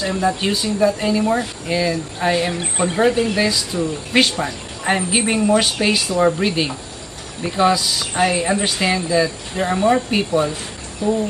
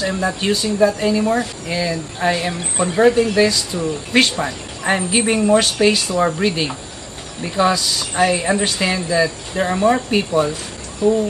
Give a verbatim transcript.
I'm not using that anymore, and I am converting this to fish pond. I'm giving more space to our breeding because I understand that there are more people who